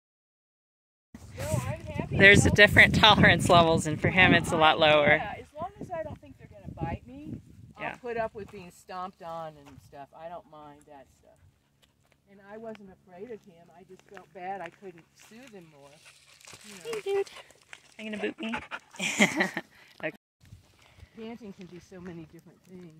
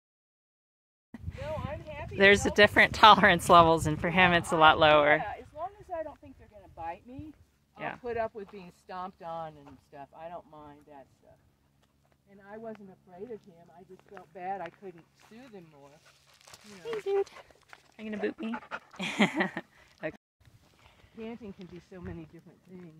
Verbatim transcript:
No, I'm happy. There's a different tolerance levels, and for him it's a lot lower. Yeah, as long as I don't think they're going to bite me, I'll yeah. put up with being stomped on and stuff. I don't mind that stuff. And I wasn't afraid of him. I just felt bad I couldn't soothe him more. You know. Hey, dude. Are you going to boot me? Okay. Panting can be so many different things.